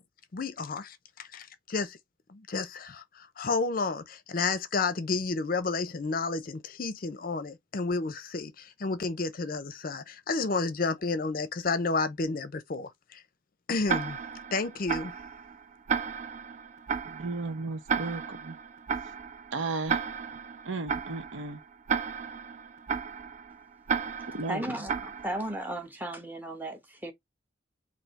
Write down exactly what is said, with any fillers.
We are. Just, just hold on and ask God to give you the revelation, knowledge, and teaching on it, and we will see, and we can get to the other side. I just want to jump in on that because I know I've been there before. Thank you. You are most welcome. Uh, mm, mm, mm. I, I want to um, chime in on that too.